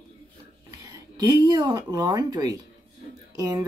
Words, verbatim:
Do your laundry in